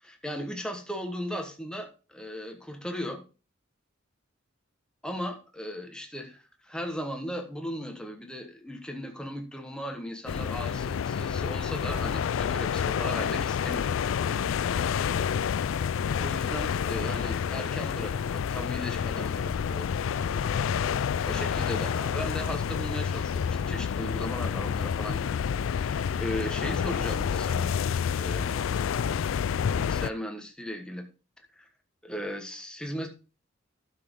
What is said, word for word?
Yani üç hasta olduğunda aslında e, kurtarıyor. Ama e, işte her zaman da bulunmuyor tabii. Bir de ülkenin ekonomik durumu malum. İnsanlar ağzı olsa da hani hepsine para vermek istemiyor. O yüzden e, hani erken bırakıyor. Tam iyileşmeden bırakıyor. O şekilde de. Ben de hasta bulmaya çalışıyorum. Çeşitli uygulamalar var, onlara falan. Ee, şeyi soracağım mesela. Ee, bilgisayar mühendisliği ile ilgili. Ee, siz mesela